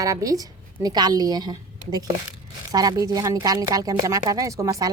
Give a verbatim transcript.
सारा बीज निकाल लिए हैं। देखिए सारा बीज यहाँ निकाल निकाल के हम जमा कर रहे हैं। इसको मसाला